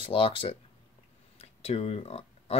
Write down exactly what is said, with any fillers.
locks it to